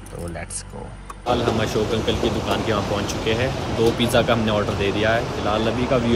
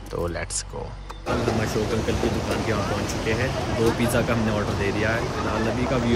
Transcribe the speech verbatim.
तो let's go. फिलहाल हम अशोक अंकल की दुकान के वहाँ पहुँच चुके हैं। दो पिज़्ज़ा का हमने ऑर्डर दे दिया है। फिलहाल अभी का व्यू